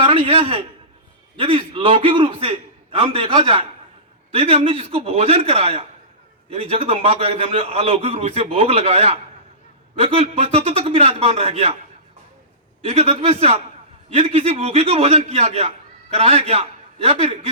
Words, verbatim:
कारण यह है, यदि लौकिक रूप से हम देखा जाए तो यदि हमने जिसको भोजन कराया, यानी जगदम्बा को यदि हमने अलौकिक रूप से भोग लगाया, वे कोई तत्व तक विराजमान रह गया। इसके तत्पश्चात यदि किसी भूखे को भोजन किया गया, कराया गया, या फिर